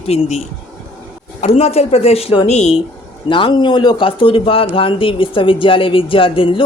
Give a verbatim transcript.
చెప్పింది. అరుణాచల్ ప్రదేశ్లోని నాంగ్న్యూలో కస్తూర్బా గాంధీ విశ్వవిద్యాలయ విద్యార్థినులు